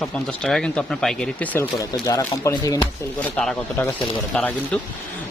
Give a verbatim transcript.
পঞ্চাশ টাকা কিন্তু আপনার পাইকারিতে সেল করে। তো যারা কোম্পানি থেকে নিয়ে সেল করে তারা কত টাকা সেল করে তারা কিন্তু